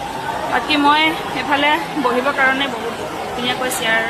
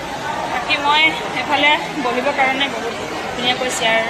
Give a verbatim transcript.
বাকী মই এফালে বহিবৰ কাৰণে বহুত ধুনীয়াকৈ চেয়াৰ